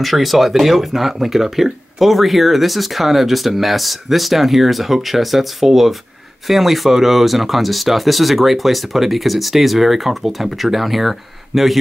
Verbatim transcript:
I'm sure you saw that video. If not, link it up here. Over here, this is kind of just a mess. This down here is a hope chest. That's full of family photos and all kinds of stuff. This is a great place to put it because it stays a very comfortable temperature down here. No